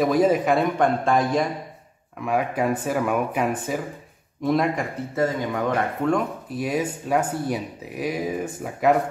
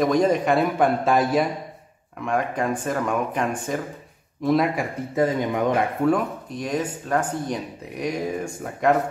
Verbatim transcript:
Te voy a dejar en pantalla, amada Cáncer, amado Cáncer, una cartita de mi amado oráculo y es la siguiente. Es la carta